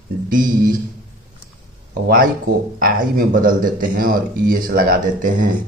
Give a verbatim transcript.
D Y को आई में बदल देते हैं और ई एस लगा देते हैं।